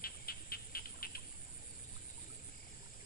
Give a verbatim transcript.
(no speech)